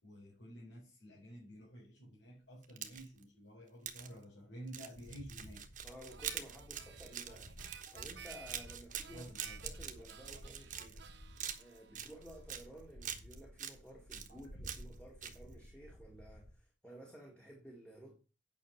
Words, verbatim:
وكل الناس الاجانب بيروحوا يعيشوا هناك اصلا، يعيشوا مش اللي هو يقعدوا شهر ولا شهرين، لا بيعيشوا هناك. اه من كتر ما حبوا السفر دي بقى. طب انت لما تيجي تسافر الغردقه وشرم بتروح بقى طيران، لان بيقول لك في مطار في الجونه وفي مطار في شرم الشيخ، ولا ولا مثلا تحب الروت